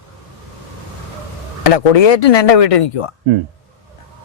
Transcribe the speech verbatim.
അല്ല, കൊടിയേറ്റിന് എൻ്റെ വീട്ടിൽ നിൽക്കുക.